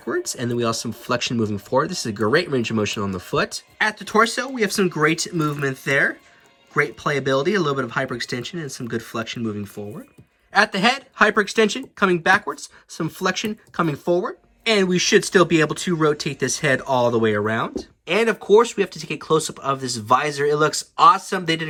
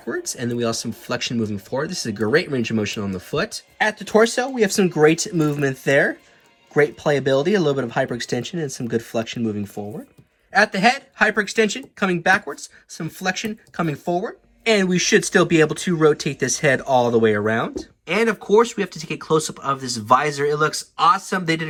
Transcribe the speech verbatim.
backwards, and then we also have some flexion moving forward. This is a great range of motion on the foot. At the torso, we have some great movement there. Great playability, a little bit of hyperextension, and some good flexion moving forward. At the head, hyperextension coming backwards, some flexion coming forward. And we should still be able to rotate this head all the way around. And of course, we have to take a close-up of this visor. It looks awesome. They did